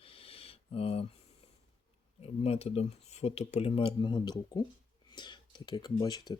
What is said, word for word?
методом фотополімерного друку. Так як бачите,